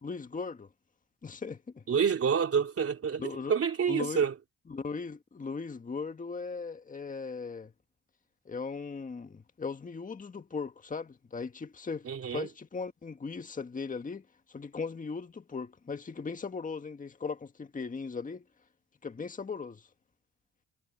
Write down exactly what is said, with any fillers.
Luiz Gordo? Luiz Gordo? Lu, Como é que é Luiz, isso? Luiz, Luiz Gordo é, é, é um. É os miúdos do porco, sabe? Daí, tipo, você faz Uhum. tipo uma linguiça dele ali, só que com os miúdos do porco. Mas fica bem saboroso, hein? Daí você coloca uns temperinhos ali, fica bem saboroso.